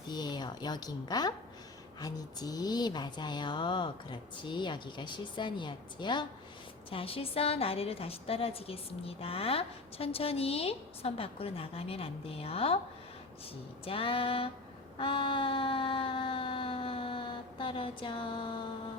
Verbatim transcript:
어디예요? 여긴가? 아니지. 맞아요. 그렇지. 여기가 실선이었지요. 자, 실선 아래로 다시 떨어지겠습니다. 천천히 선 밖으로 나가면 안 돼요. 시작. 아, 떨어져.